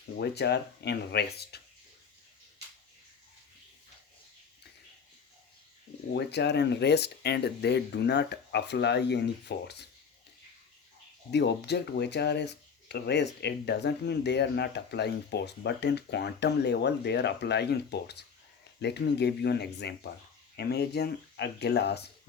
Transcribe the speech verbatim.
which are in rest. Which are in rest and they do not apply any force. The object which are at rest, it doesn't mean they are not applying force, but in quantum level they are applying force. Let me give you an example. Imagine a glass